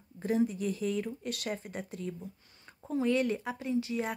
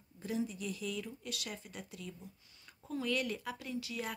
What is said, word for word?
grande guerreiro e chefe da tribo. Com ele, aprendi a